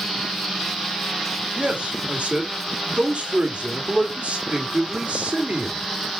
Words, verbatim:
Yes, I said, ghosts, for example, are distinctively simian.